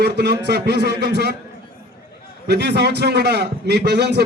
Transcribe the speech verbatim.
కోరుతున్నాం sir. Please welcome sir. ప్రతి సంవత్సరం కూడా మీ ప్రెజెన్స్